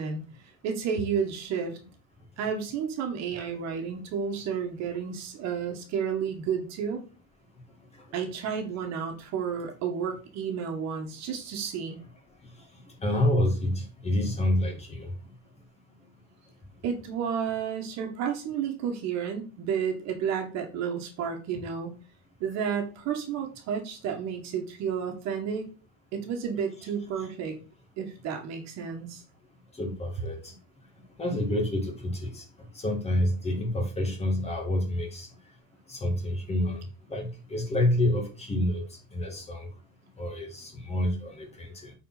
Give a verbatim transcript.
It's a huge shift. I've seen some A I writing tools that are getting uh, scarily good too. I tried one out for a work email once just to see. And how was it? It did sound like you. It was surprisingly coherent, but it lacked that little spark, you know, that personal touch that makes it feel authentic. It was a bit too perfect, if that makes sense. So perfect. That's a great way to put it. Sometimes the imperfections are what makes something human, like a slightly off key note in a song or a smudge on a painting.